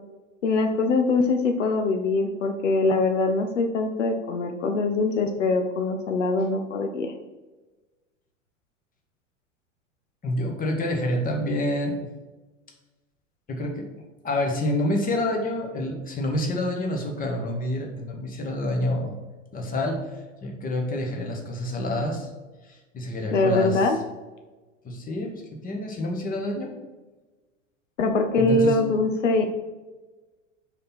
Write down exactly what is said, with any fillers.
Sin las cosas dulces sí puedo vivir, porque la verdad no soy tanto de comer cosas dulces, pero con lo salado no podría. Yo creo que dejaría también, yo creo que, a ver, si no me hiciera daño, el, si no me hiciera daño el azúcar o no me, diera- no me hiciera daño la sal, yo creo que dejaría las cosas saladas y seguiría ¿De con verdad? las, pues sí, pues ¿qué tiene? Si no me hiciera daño. ¿Pero por qué lo Entonces, dulce?